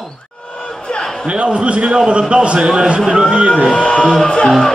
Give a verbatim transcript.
Nee, anders moest ik het allemaal de dansen en daar zit er nog niet in.